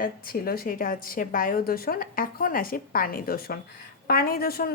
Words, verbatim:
ছিল সেটা হচ্ছে বায়ু দূষণ। এখন আসি পানি দূষণ। পানি দূষণ